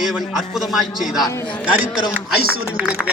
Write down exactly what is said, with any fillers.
தேவன் அற்புதமாய் செய்தார். தரித்திரம் ஐஸ்வர்யம் எனக்கு